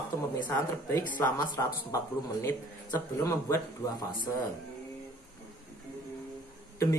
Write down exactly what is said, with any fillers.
Waktu pemisahan terbaik selama seratus empat puluh menit sebelum membuat dua fase.